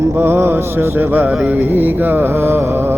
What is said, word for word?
বসত বাড়ি ঘর।